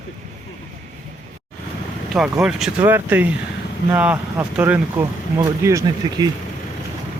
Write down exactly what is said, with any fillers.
Так, Гольф четвертий на авторинку молодіжний такий.